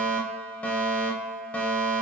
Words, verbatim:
(no speech)